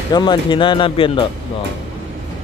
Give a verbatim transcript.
原本停在那边的，哦。